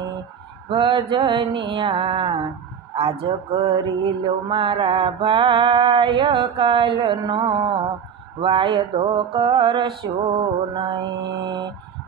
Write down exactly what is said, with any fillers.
ભજનિયા આજ કરી લો મારા ભાઈ કાલનો વાયદો કરશો નહીં